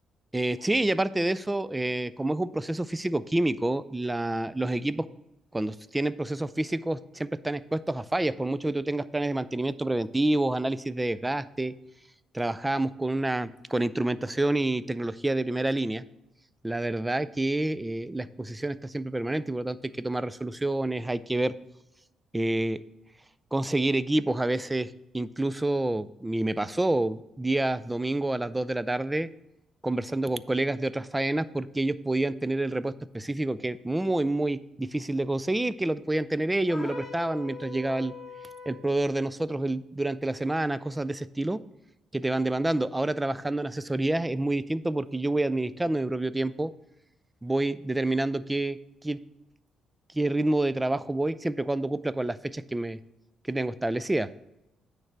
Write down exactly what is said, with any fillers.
Eh, sí, y aparte de eso, eh, como es un proceso físico-químico, la- los equipos cuando tienen procesos físicos siempre están expuestos a fallas, por mucho que tú tengas planes de mantenimiento preventivos, análisis de desgaste. Trabajábamos con una con instrumentación y tecnología de primera línea. La verdad que eh, la exposición está siempre permanente y por lo tanto hay que tomar resoluciones, hay que ver, eh, conseguir equipos. A veces incluso, y me pasó días domingo a las dos de la tarde conversando con colegas de otras faenas porque ellos podían tener el repuesto específico que es muy, muy difícil de conseguir, que lo podían tener ellos, me lo prestaban mientras llegaba el, el proveedor de nosotros el, durante la semana, cosas de ese estilo que te van demandando. Ahora trabajando en asesorías es muy distinto porque yo voy administrando mi propio tiempo, voy determinando qué, qué, qué ritmo de trabajo voy, siempre y cuando cumpla con las fechas que, me, que tengo establecidas.